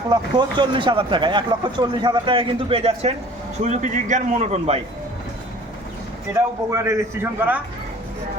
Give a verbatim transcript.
এক লক্ষ চল্লিশ হাজার টাকা এক লক্ষ চল্লিশ হাজার টাকা কিন্তু পেয়ে যাচ্ছেন সুজুকি জিক্সার মনোটোন বাইক। এটাও বগুড়া রেজিস্ট্রেশন করা।